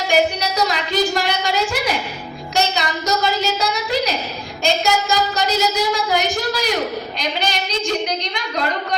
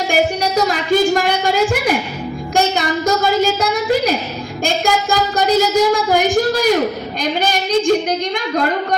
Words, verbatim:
બેસીને તો માખી જ મારા કરે છે ને, કઈ કામ તો કરી લેતા નથી ને. એકાદ કામ કરી લેતું એમાં થઈ શું ગયું? એમણે એમની જિંદગીમાં ઘણું